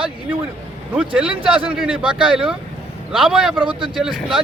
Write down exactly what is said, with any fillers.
నువ్వు చెల్లించాల్సిన బకాయిలు రాబోయే ప్రభుత్వం చెల్లిస్తుందా?